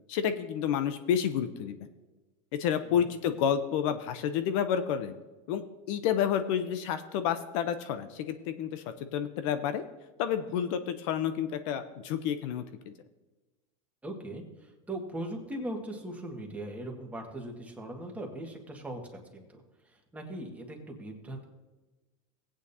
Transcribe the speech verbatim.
সেটাকে কিন্তু মানুষ বেশি গুরুত্ব দিবেন। এছাড়া পরিচিত গল্প বা ভাষা যদি ব্যবহার করেন এবং এইটা ব্যবহার করে যদি স্বাস্থ্য বার্তাটা ছড়ায়, সেক্ষেত্রে কিন্তু সচেতনতাটা বাড়ে। তবে ভুল তথ্য ছড়ানো কিন্তু একটা ঝুঁকি এখানেও থেকে যায়। ওকে। তো প্রযুক্তি বা হচ্ছে সোশ্যাল মিডিয়া এরকম বার্তা যদি ছড়ানোটা বেশ একটা সহজ কাজ কিন্তু। নাকি এতে একটু বিভ্রান্তি